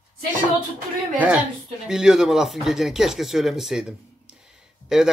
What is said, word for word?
Seni de oturtturuyor mu Ercan üstüne? Biliyordum o lafın geceni. Keşke söylemeseydim. Evet.